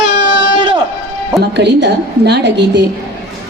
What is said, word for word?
ಮಕ್ಕಳಿಂದ ನಾಡಗೀತೆ.